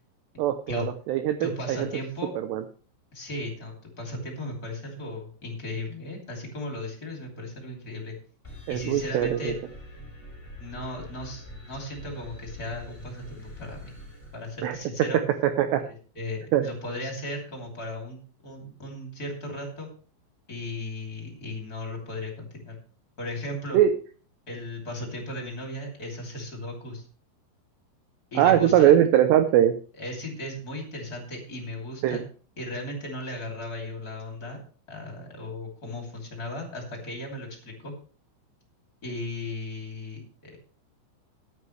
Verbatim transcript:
Oh, Pero claro. Y hay tu gente, hay gente pasatiempo, súper buena. sí, no, tu pasatiempo me parece algo increíble, ¿eh? Así como lo describes, me parece algo increíble. Y Es muy chévere, es muy sinceramente, chévere. no, no, s- no siento como que sea un pasatiempo para mí. Para serte sincero, este, lo podría hacer como para un, un, un cierto rato y, y no lo podría continuar. Por ejemplo, Sí. el pasatiempo de mi novia es hacer sudokus y le Ah, eso gusta, también es interesante. es, in- es muy interesante y me gustan Sí. y realmente no le agarraba yo la onda, ah, o cómo funcionaba hasta que ella me lo explicó y